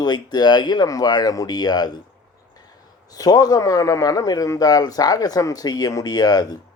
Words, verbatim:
வைத்து அகிலம் வாழ முடியாது. சோகமான மனம் இருந்தால் சாகசம் செய்ய முடியாது.